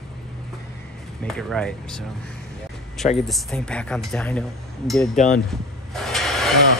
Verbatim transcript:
make it right. So yeah. Try to get this thing back on the dyno and get it done. Uh,